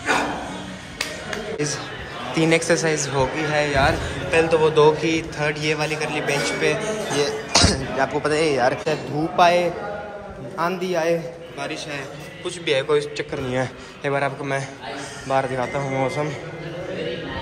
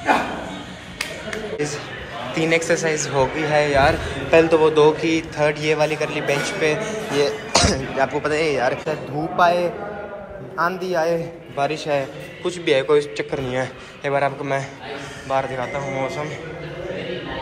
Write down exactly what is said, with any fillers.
तीन एक्सरसाइज हो गई है यार। पहले तो वो दो की, थर्ड ये वाली कर ली बेंच पे। ये आपको पता है यार, धूप आए, आंधी आए, बारिश है, कुछ भी है, कोई चक्कर नहीं है। एक बार आपको मैं बाहर दिखाता हूँ मौसम।